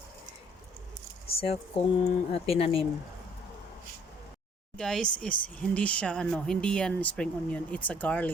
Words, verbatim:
self kong uh, pinanim. Guys, is hindi siya ano, hindi yan spring onion, it's a garlic.